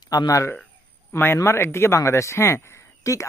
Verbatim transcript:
আপনার মায়ানমার, একদিকে বাংলাদেশ। হ্যাঁ, ঠিক